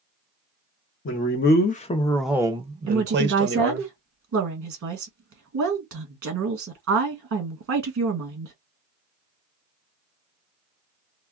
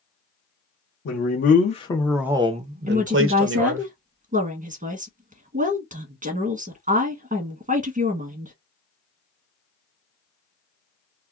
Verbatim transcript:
When removed from her home And and what do you think placed I on the said? artif lowering his voice. "Well done, General," said I, "I am quite of your mind."